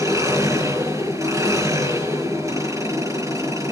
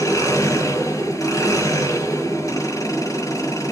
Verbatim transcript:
(no speech)